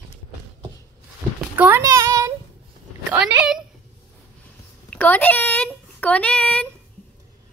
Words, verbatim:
Conan! Conan! Conan! Conan!